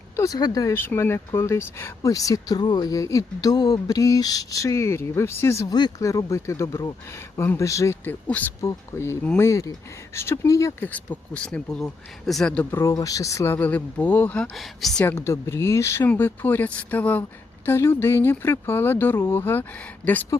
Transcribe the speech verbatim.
То згадаєш мене колись. Ви всі троє і добрі, і щирі, ви всі звикли робити добро. Вам би жити у спокої, мирі, щоб ніяких спокус не було. За добро ваше славили Бога, всяк добрішим би поряд ставав, та людині припала дорога, де спокус